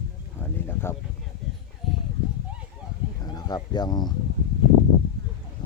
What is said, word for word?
อันนี้นะครับนะครับยัง